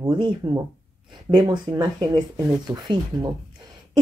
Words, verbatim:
budismo, vemos imágenes en el sufismo.